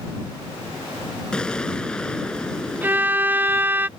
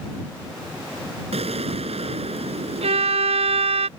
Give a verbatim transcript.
(no speech)